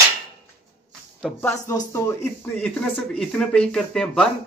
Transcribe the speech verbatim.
तो बस दोस्तों इतने इतने से इतने पे ही करते हैं बंद।